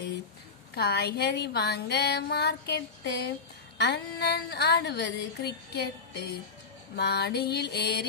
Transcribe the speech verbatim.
காய்கறி வாங்க மார்க்கெட்டு, அண்ணன் ஆடுவது கிரிக்கெட்டு, மாடியில் ஏறி